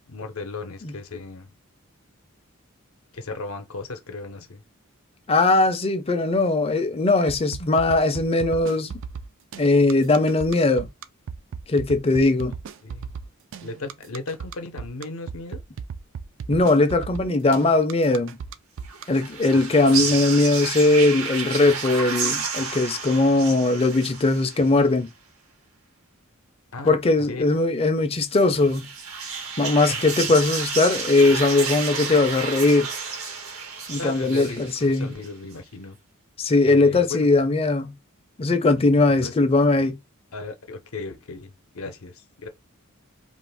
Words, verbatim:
mordelones que se, que se roban cosas, creo, no sé. Ah, sí, pero no, eh, no, ese es más, ese es menos, eh, da menos miedo que el que te digo. Sí. Lethal, Lethal Company da menos miedo. No, Lethal Company da más miedo. El, el que da menos miedo es el, el repo, el, el que es como los bichitos esos que muerden. Ah, Porque es, es sí. muy, es muy chistoso. M- Más que te puedas asustar, eh, es algo con lo que te vas a reír. En Ah, cambio, el los Lethal sus sí. amigos, me imagino. Sí, el Eh, Lethal bueno, sí da miedo. Sí, continúa, pues, discúlpame ahí. ah, ok, ok, gracias. Gra-